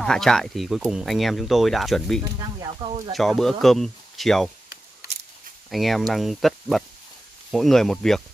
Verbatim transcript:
hạ trại thì cuối cùng anh em chúng tôi đã chuẩn bị cho bữa cơm chiều. Anh em đang tất bật mỗi người một việc.